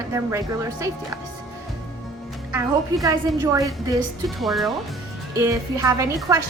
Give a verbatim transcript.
than regular safety eyes. I hope you guys enjoyed this tutorial. If you have any questions,